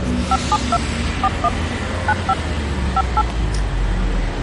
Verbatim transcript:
(no speech)